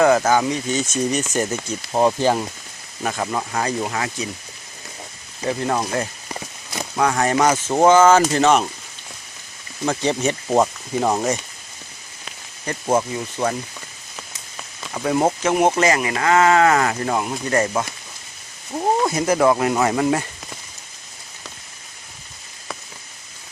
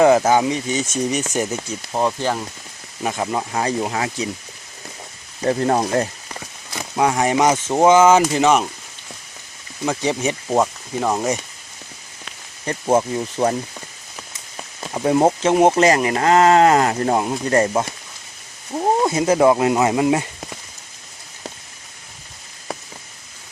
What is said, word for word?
ตามวิถีชีวิตเศรษฐกิจพอเพียงนะครับเนาะหาอยู่หากินเด้อพี่น้องเอ้ยมาให้มาสวนพี่น้องมาเก็บเห็ดปวกพี่น้องเอ้ยเห็ดปวกอยู่สวนเอาไปมกจังมกแรงเลยนะพี่น้องมันที่ใดบ่โอ้เห็นแต่ดอกหน่อยๆมันไหม